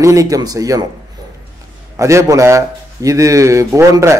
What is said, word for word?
பணி நீக்கம் செய்யணும். அதே போல் இது போன்ற